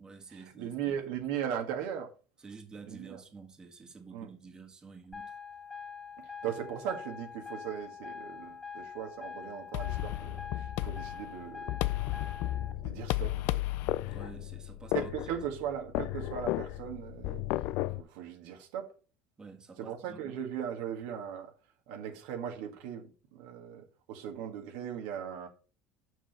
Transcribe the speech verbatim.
Ouais, c'est c'est- L'ennemi est, l'ennemi est à l'intérieur. c'est juste de la L'ennemi est- diversion, c'est c'est- c'est beaucoup de Hmm. diversion et autres. Donc c'est pour ça que je dis qu'il faut, ça- c'est, le, le choix, ça en revient encore à l'histoire. Il faut décider de, de dire stop. Ouais, c'est- ça passe Quelle, par, que quelle que soit la, quelle que soit la personne, il faut juste dire stop. ouais, ça C'est passe pour ça par, que j'ai vu un- j'avais vu un, un extrait, moi je l'ai pris euh, au second degré, où il y a un,